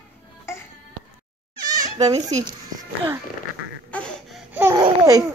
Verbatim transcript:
Let me see. Hey.